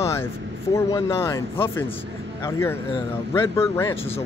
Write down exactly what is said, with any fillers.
five four one nine Puffins out here in uh, Redbird Ranch. This is a